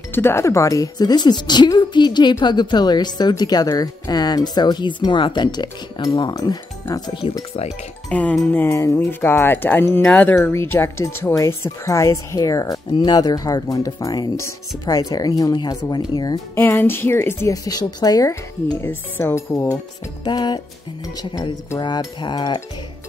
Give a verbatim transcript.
to the other body. So this is two P J Pug-A-Pillars sewed together. And so he's more authentic and long. That's what he looks like. And then we've got another rejected toy, Surprise Hare. Another hard one to find, Surprise Hare, and he only has one ear. And here is the official player. He is so cool. Just like that. And then check out his grab pack.